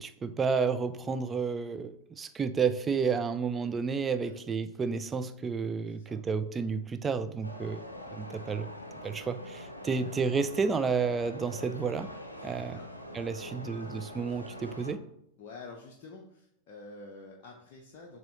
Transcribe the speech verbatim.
Tu peux pas reprendre, heu, ce que tu as fait à un moment donné avec les connaissances que que tu as obtenues plus tard, donc heu, donc tu as pas le tu as pas le choix. Tu es tu es resté dans la dans cette voie-là, heu, à la suite de de ce moment où tu t'es posé? Ouais, alors justement, heu, après ça donc